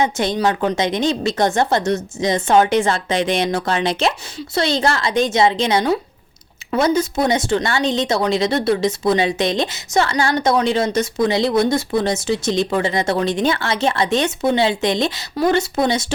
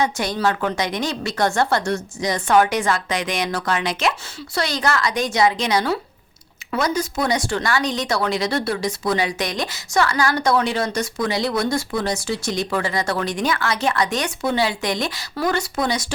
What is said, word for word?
Change ಮಾಡ್ಕೊತಾ ಇದ್ದೀನಿ because of ಅದು ಸಾಲ್ಟೇಜ್ ಆಗ್ತಾ ಇದೆ ಅನ್ನೋ ಕಾರಣಕ್ಕೆ. ಸೊ ಈಗ ಅದೇ ಜಾರ್ಗೆ ನಾನು ಒಂದು ಸ್ಪೂನಷ್ಟು, ನಾನು ಇಲ್ಲಿ ತೊಗೊಂಡಿರೋದು ದೊಡ್ಡ ಸ್ಪೂನ್ ಅಳತೆಯಲ್ಲಿ, ಸೊ ನಾನು ತೊಗೊಂಡಿರುವಂಥ ಸ್ಪೂನಲ್ಲಿ ಒಂದು ಸ್ಪೂನಷ್ಟು ಚಿಲ್ಲಿ ಪೌಡರ್ನ ತೊಗೊಂಡಿದ್ದೀನಿ. ಹಾಗೆ ಅದೇ ಸ್ಪೂನ್ ಅಳತೆಯಲ್ಲಿ ಮೂರು ಸ್ಪೂನಷ್ಟು